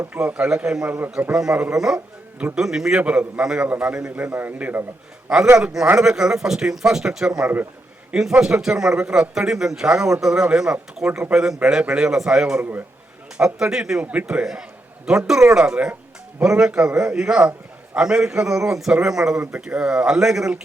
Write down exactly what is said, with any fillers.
ಕಳ್ಳಕಾಯಿ ಮಾಡಿದ್ರು ಕಬ್ಬಣ ಮಾಡಿದ್ರು ದುಡ್ಡು ನಿಮಗೆ ಬರೋದು, ನನಗಲ್ಲ, ನಾನೇನಿಲ್ಲ, ನಾನು ಅಂಗಡಿ ಇಡಲ್ಲ. ಆದರೆ ಅದಕ್ಕೆ ಮಾಡಬೇಕಾದ್ರೆ ಫಸ್ಟ್ ಇನ್ಫ್ರಾಸ್ಟ್ರಕ್ಚರ್ ಮಾಡಬೇಕು. ಇನ್ಫ್ರಾಸ್ಟ್ರಕ್ಚರ್ ಮಾಡ್ಬೇಕಾದ್ರೆ ಹತ್ತಡಿ ನನ್ನ ಜಾಗ ಹೊಟ್ಟೋದ್ರೆ ಅಲ್ಲೇನು ಹತ್ತು ಕೋಟಿ ರೂಪಾಯಿದೇನು ಬೆಳೆ ಬೆಳೆಯೋಲ್ಲ ಸಾಯೋವರೆಗೂ. ಹತ್ತಡಿ ನೀವು ಬಿಟ್ಟರೆ ದೊಡ್ಡ ರೋಡ್ ಆದರೆ ಬರಬೇಕಾದ್ರೆ, ಈಗ ಅಮೇರಿಕಾದವರು ಒಂದು ಸರ್ವೆ ಮಾಡೋದ್ರಂತೆ, ಅಲ್ಲೇಗಿರಲ್ಲಿ